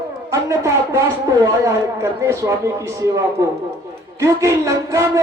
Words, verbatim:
अन्यथा दास तो आया है करने स्वामी की सेवा को, क्योंकि लंका में